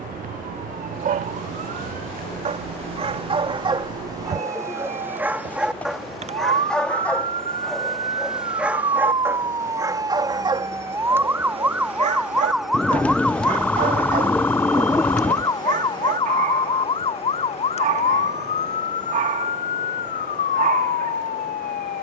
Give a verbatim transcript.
(no speech)